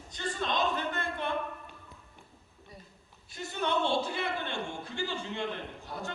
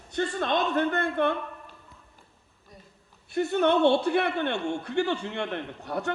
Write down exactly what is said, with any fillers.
실수 나와도 된다니까. 네. 실수 나오고 어떻게 할 거냐고. 그게 더 중요하다니까. 과정